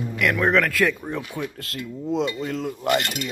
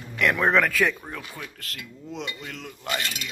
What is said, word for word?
And we're going to check real quick to see what we look like here.